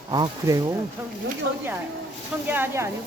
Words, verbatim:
아, 그래요? 여기 어디야? 청계알이 아니고